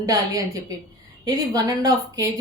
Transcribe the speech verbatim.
ఉండాలి అని చెప్పి. ఇది వన్ అండ్ హాఫ్ కేజీ